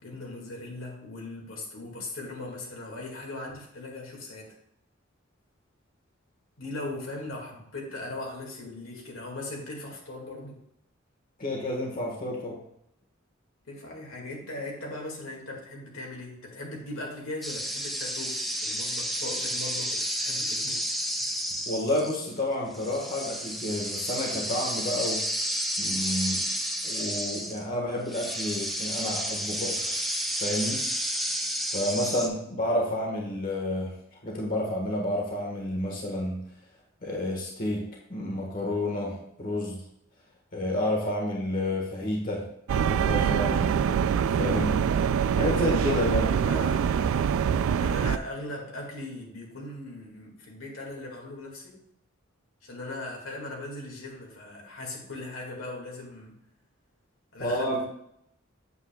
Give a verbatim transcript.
جبنه موتزاريلا والبسط وبسطرمه مثلا او اي حاجه بقى عندي في التلاجة اشوف ساعتها. دي لو فاهم، لو حبيت اروق على نفسي بالليل كده، او مثلا تنفع فطار برضه. كده كده تنفع فطار طبعا. تنفع اي حاجه. انت انت بقى مثلا انت بتحب تعمل ايه؟ انت بتحب تجيب اكل جاهز ولا بتحب تاكله في المطبخ، تقف في المطبخ بتحب تطبخ؟ والله بص، طبعا كراحة الأكل الجاهز، بس أنا كطعم بقى و... مم، و... يعني أنا بحب الأكل إن أنا أطبخه أكتر، فاهمني؟ فمثلا بعرف أعمل آه، الحاجات اللي بعرف أعملها، بعرف أعمل مثلا آه، ستيك، مكرونة، رز، آه، أعرف أعمل آه، فاهيتا، فراخ، فاهم؟ حاجات زي كده يعني. انا اغلب اكلي بيكون في البيت، انا اللي بعمله بنفسي، عشان انا فاهم انا بنزل الجيم فحاسب كل حاجه بقى ولازم ادخل. اه،